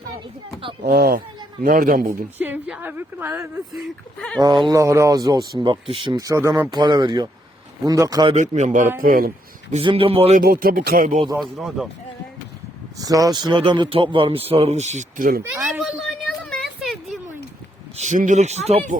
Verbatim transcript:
Aa, nereden buldun? Şevki abi kullanmasın. Allah razı olsun, bak düşünmüş. Adama para veriyor. Bunu da kaybetmeyen bari aynen. Koyalım. Bizim de voleybol topu kayboldu ağzına adam. Evet. Sağ olsun adam da top varmış, sonra bunu şiştirelim. Voleybol oynayalım, en sevdiğim oyun. Şimdilik şu topu.